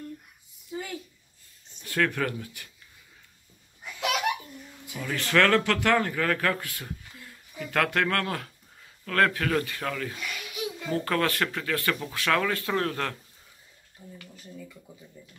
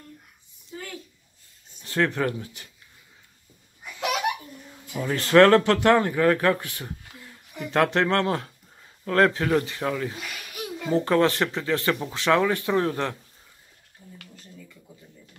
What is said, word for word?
Svi. Svi predmeti. Ali sve lepotalni, gledaj kako su. I tata i mama lepi ljudi, ali muka vas je pred... Jeste pokušavali struju da... Pa ne može nikako da vidim.